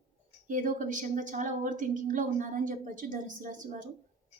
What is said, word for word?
ఏదో ఒక విషయంగా చాలా ఓవర్ థింకింగ్లో ఉన్నారని చెప్పొచ్చు ధనుసు రాశి వారు.